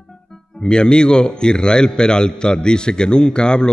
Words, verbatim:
Mi amigo Israel Peralta dice que nunca hablo